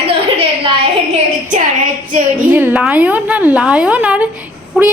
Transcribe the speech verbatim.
lion lion R